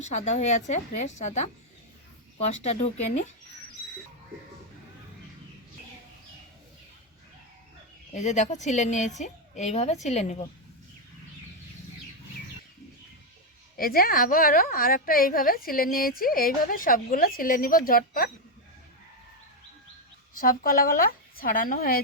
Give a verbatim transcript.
সাদা হয়ে আছে, ফ্রেশ সাদা। কষটা ঢুকে নি। এই যে দেখো ছিলে নিয়েছি, এইভাবে ছিলে নিব। এই যে আবারও আর একটা এইভাবে ছিলে নিয়েছি, এইভাবে সবগুলো ছিলে নিব ঝটপট। সব কলাগুলো ছাড়ানো হয়েছে।